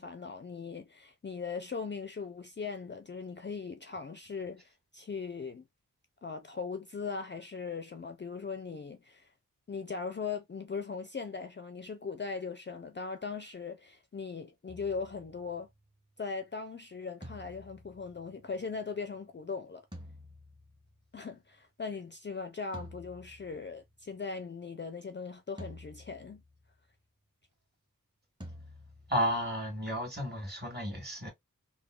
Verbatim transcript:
烦恼，你你的寿命是无限的，就是你可以尝试去呃投资啊，还是什么，比如说你你假如说你不是从现代生，你是古代就生的，当然当时你你就有很多在当时人看来就很普通的东西，可是现在都变成古董了。那你这个这样不就是现在你的那些东西都很值钱？啊，你要这么说那也是。